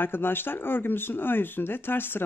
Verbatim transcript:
Arkadaşlar örgümüzün ön yüzünde ters sıra